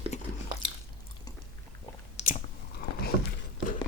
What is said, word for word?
(no speech)